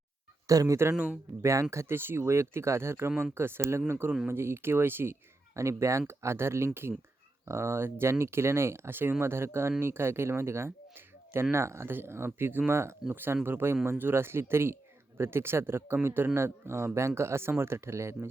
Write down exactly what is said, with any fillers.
तर मित्रांनो, बँक खात्याशी वैयक्तिक आधार क्रमांक संलग्न करून म्हणजे ई के वाय सी आणि बँक आधार लिंकिंग ज्यांनी केलं नाही अशा विमाधारकांनी काय केलं माहिती का, त्यांना आता पीक विमा नुकसान भरपाई मंजूर असली तरी प्रत्यक्षात रक्कम वितरणात बँका असमर्थ ठरल्या आहेत. म्हणजे